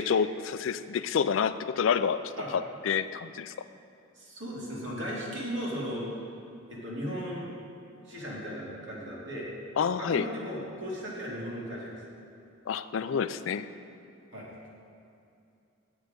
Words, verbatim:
長させできそうだなってことであれば、ちょっと買ってって感じですか？そうですね、その外資系の、その、えっと、日本支社みたいな感じなんで、ああ、はい。あくまでも投資先は日本の会社です。あ、なるほどですね。はい。